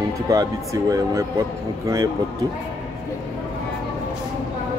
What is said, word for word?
Mwen ki pa habiti wè, mwen airport, mwen gran airport tout.